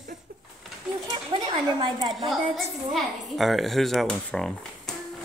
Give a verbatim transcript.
You can't put it under my bed. My well, bed's heavy. Alright, who's that one from?